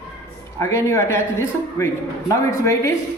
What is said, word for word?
Again you attach this weight. Now its weight is